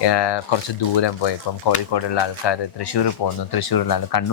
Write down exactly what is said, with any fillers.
കുറച്ച് ദൂരം പോയപ്പം കോഴിക്കോടുള്ള ആൾക്കാർ തൃശ്ശൂർ പോകുന്നു, തൃശ്ശൂരുള്ള ആൾ കണ്ണൂർ